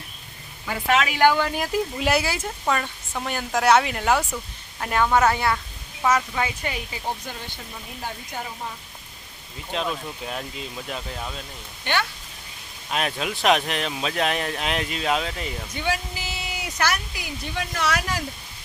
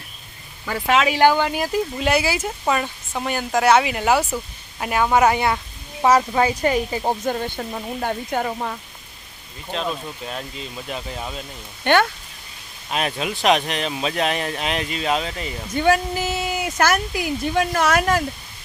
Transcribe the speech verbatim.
મારે સાડી લાવવાની હતી, ભૂલાઈ ગઈ છે, પણ સમયાંતરે આવીને લાવશું. અને અમારા અહીંયા પાર્થભાઈ છે એ કંઈક ઓબ્ઝર્વેશનમાં ઊંડા વિચારોમાં વિચારો છો કે આની મજા કઈ આવે નહીં. હે અહીંયા જલસા છે, એમ મજા અહીંયા અહીંયા જેવી આવે નહીં. જીવનની શાંતિ, જીવનનો આનંદ